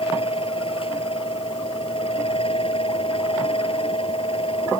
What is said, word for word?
(no speech)